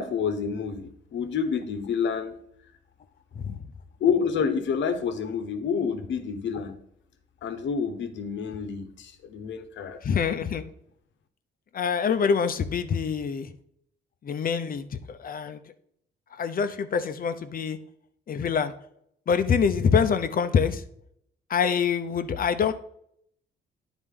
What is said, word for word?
Was a movie, would you be the villain? Oh, sorry, if your life was a movie, who would be the villain and who would be the main lead, the main character? uh, everybody wants to be the the main lead, and I just few persons want to be a villain. But the thing is, it depends on the context. I would, I don't